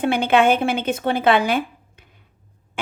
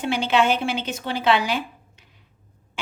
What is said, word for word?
से मैंने कहा है कि मैंने किसको निकालना है,